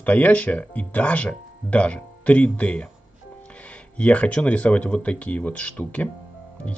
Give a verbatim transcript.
настоящая и даже, даже три дэ. Я хочу нарисовать вот такие вот штуки.